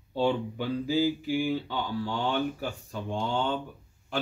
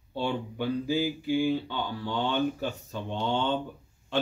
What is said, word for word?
और बंदे के अमाल का सवाब